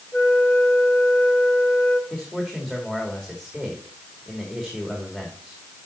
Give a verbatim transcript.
His fortunes are more or less at stake in the issue of events.